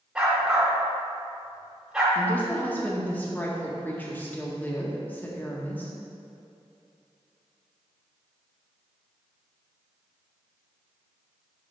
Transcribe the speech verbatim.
"And does the husband of this frightful creature still live?" said Aramis.